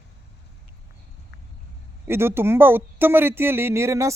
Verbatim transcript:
ಇದು ತುಂಬ ಉತ್ತಮ ರೀತಿಯಲ್ಲಿ ನೀರನ್ನು